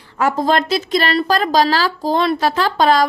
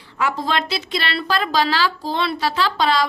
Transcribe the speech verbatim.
अपवर्तित किरण पर बना कोण तथा परावर्तित